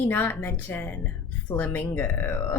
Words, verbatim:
not mention Flamingo.